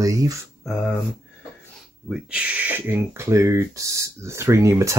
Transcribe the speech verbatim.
Leave, um, which includes the three new metallic